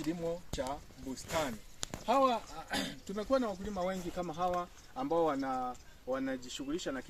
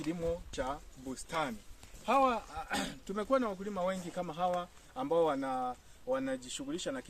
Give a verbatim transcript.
kilimo cha bustani. Hawa tumekuwa na wakulima wengi kama hawa ambao wana wanajishughulisha na